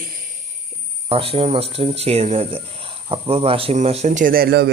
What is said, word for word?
Washing mustering ചെയ്യുന്നത്. അപ്പോൾ washing machine ചെയ്ത എല്ലാ